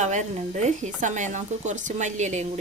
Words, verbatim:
വരുന്നുണ്ട്. ഈ സമയം നമുക്ക് കുറച്ച് മല്ലിയിലയും കൂടി